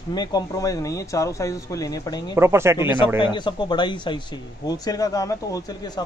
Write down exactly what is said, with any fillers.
में कॉम्प्रोमाइज नहीं है, चारों साइज उसको लेने पड़ेंगे, प्रॉपर सेट ही लेना पड़ेगा। सबको बड़ा ही साइज चाहिए, होलसेल का काम है तो होलसेल के हिसाब